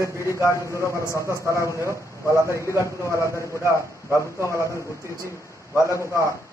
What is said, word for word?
బీడీ కార్మికులు వాళ్ళ సొంత స్థలాలు ఉన్నాయో వాళ్ళందరూ ఇల్లు కట్టుకున్న వాళ్ళందరినీ కూడా ప్రభుత్వం వాళ్ళందరినీ గుర్తించి వాళ్ళకు ఒక